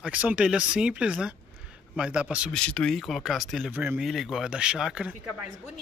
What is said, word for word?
Aqui são telhas simples, né? Mas dá pra substituir, colocar as telhas vermelhas igual a da chácara. Fica mais bonito.